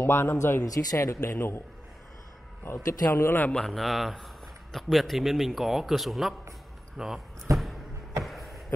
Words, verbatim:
ba năm giây thì chiếc xe được để nổ. Đó, tiếp theo nữa là bản à, đặc biệt thì bên mình có cửa sổ nóc. Đó.